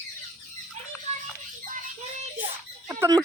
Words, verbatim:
അപ്പം